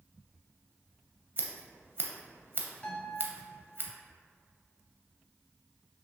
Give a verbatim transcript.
(no speech)